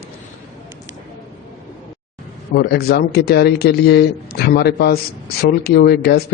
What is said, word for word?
और एग्ज़ाम की तैयारी के लिए हमारे पास सोल्व किए हुए गैस